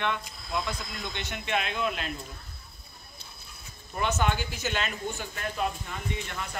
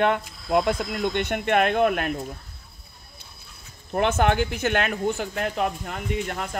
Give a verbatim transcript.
वापस अपनी लोकेशन पे आएगा और लैंड होगा। थोड़ा सा आगे पीछे लैंड हो सकता है, तो आप ध्यान दीजिए जहाँ से